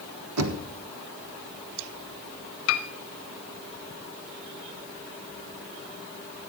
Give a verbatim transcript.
(no speech)